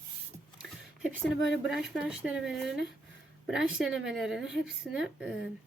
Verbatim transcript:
Hepsini böyle branş branş denemelerini, branş denemelerini hepsini e,